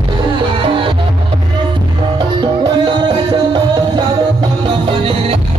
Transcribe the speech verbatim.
(no speech)